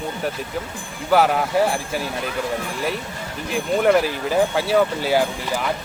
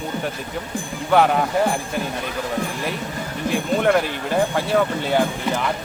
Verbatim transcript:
மூர்த்தத்துக்கும் இவ்வாறாக அர்ச்சனை நடைபெறுவதில்லை. இங்கே மூலவரை விட பஞ்சம பிள்ளையாருடைய ஆட்சி